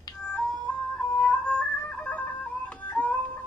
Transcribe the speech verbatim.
(no speech)